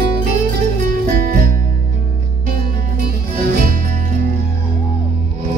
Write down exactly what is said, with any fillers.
(no speech)